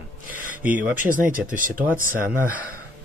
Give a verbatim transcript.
И вообще, знаете, эта ситуация, она